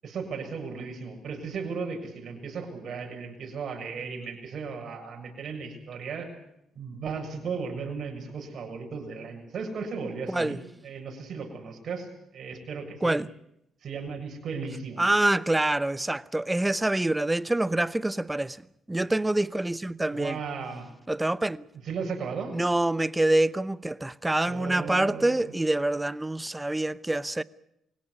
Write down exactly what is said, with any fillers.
Eso parece aburridísimo, pero estoy seguro de que si lo empiezo a jugar y lo empiezo a leer y me empiezo a, a meter en la historia, va, se puede volver uno de mis juegos favoritos del año. ¿Sabes cuál se volvió ¿Cuál? así? Eh, no sé si lo conozcas, eh, espero que sí. ¿Cuál? Se llama Disco Elysium. Ah, claro, exacto. Es esa vibra. De hecho, los gráficos se parecen. Yo tengo Disco Elysium también. ¡Wow! Lo tengo pen. ¿Sí lo has acabado? No, me quedé como que atascado en una parte Oh. y de verdad no sabía qué hacer.